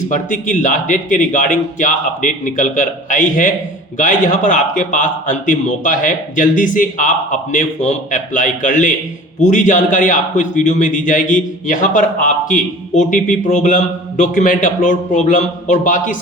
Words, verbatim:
भर्ती की last date के रिगार्डिंग क्या अपडेट निकल कर आई है। गाइस यहाँ पर आपके पास अंतिम मौका है, जल्दी से आप अपने फॉर्म अप्लाई कर लें। पूरी जानकारी आपको इस वीडियो में दी जाएगी। यहाँ पर आपकी OTP problem, document upload problem और बाकी